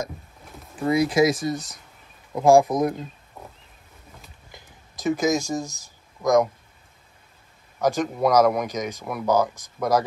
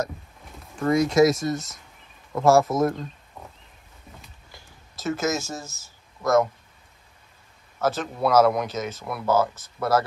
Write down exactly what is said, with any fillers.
three cases of highfalutin, two cases, well, I took one out of one case, one box, but I got